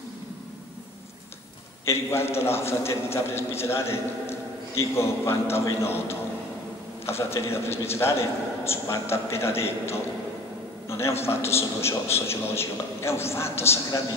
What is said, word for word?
E riguardo alla fraternità presbiterale, dico quanto a voi noto. La fraternità presbiterale, su quanto appena detto, non è un fatto solo sociologico, è un fatto sacramentale.